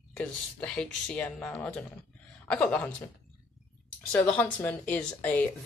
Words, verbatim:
because the H C M man, I don't know. I call it the Huntsman. So the Huntsman is a